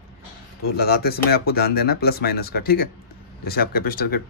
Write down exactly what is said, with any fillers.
तो लगाते समय आपको ध्यान देना है प्लस माइनस का, ठीक है। जैसे आप कैपेसिटर के